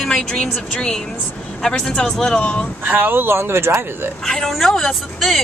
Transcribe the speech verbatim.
In my dreams of dreams, ever since I was little. How long of a drive is it? I don't know, that's the thing.